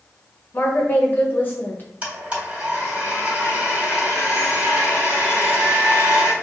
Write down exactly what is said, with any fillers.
Margaret made a good listener.